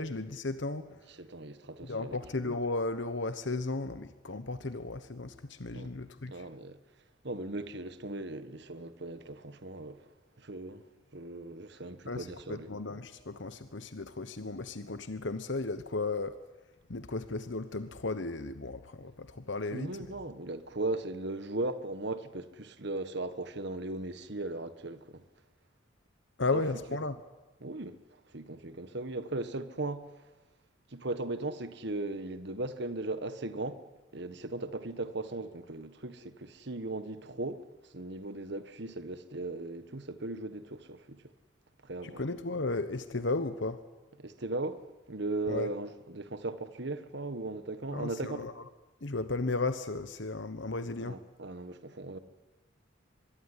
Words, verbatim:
Il a dix-sept ans. dix-sept ans, il est stratosphérique. Il a remporté l'Euro, l'Euro à seize ans. Non, mais quand remporter l'Euro à seize ans, est-ce que tu imagines le truc? Non mais... non, mais le mec, il laisse tomber, il est sur notre planète, là, franchement. Je, je, je sais même plus ah, quoi dire sur lui. C'est complètement dingue, je sais pas comment c'est possible d'être aussi bon. Bah, s'il continue comme ça, il a de quoi, il a de quoi se placer dans le top trois des. des... Bon, après, on va pas trop parler vite. Oui, mais... non, il a de quoi, c'est le joueur pour moi qui peut plus le, se rapprocher d'un Léo Messi à l'heure actuelle, quoi. Ah oui, à ce point-là. Oui, s'il continue comme ça, oui. Après, le seul point qui pourrait être embêtant, c'est qu'il est de base quand même déjà assez grand. Et à dix-sept ans, tu n'as pas fini ta croissance. Donc le truc, c'est que s'il grandit trop, au niveau des appuis, sa vivacité et tout, ça peut lui jouer des tours sur le futur. Après, tu avoir... connais, toi, Estevao ou pas? Estevao, le ouais. un défenseur portugais, je crois, ou en attaquant, ah, en attaquant un... Il joue à Palmeiras, c'est un, un Brésilien. Ah non, je confonds. Ouais.